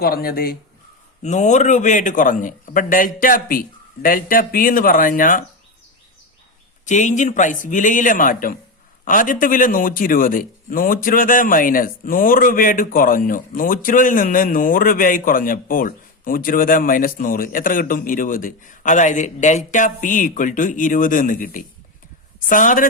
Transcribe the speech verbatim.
കുറഞ്ഞത്? നൂറ് രൂപയായിട്ട് കുറഞ്ഞ്. അപ്പൊ ഡെൽറ്റ പി ഡെൽറ്റ പി എന്ന് പറഞ്ഞാൽ ചേഞ്ച് ഇൻ പ്രൈസ്, വിലയിലെ മാറ്റം. ആദ്യത്തെ വില നൂറ്റി ഇരുപത് നൂറ്റി ഇരുപത് മൈനസ് നൂറ് രൂപയായിട്ട് കുറഞ്ഞു. നൂറ്റി ഇരുപതിൽ നിന്ന് നൂറ് രൂപയായി കുറഞ്ഞപ്പോൾ നൂറ്റി ഇരുപത് മൈനസ് നൂറ് എത്ര കിട്ടും? ഇരുപത്. അതായത് ഡെൽറ്റ പി ഈക്വൽ ടു ഇരുപത് എന്ന് കിട്ടി. സാധന